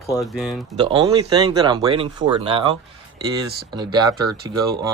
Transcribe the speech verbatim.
plugged in. The only thing that I'm waiting for now is an adapter to go on